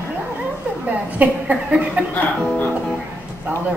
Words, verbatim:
I don't have them back there. It's all